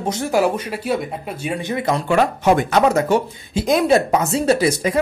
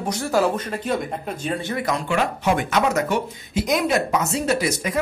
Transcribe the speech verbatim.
বসেছে তাহলে অবশ্যই এটা কি হবে, একটা জিরান হিসেবে কাউন্ট করা হবে। আবার দেখো হি aimed at passing the test, এখানে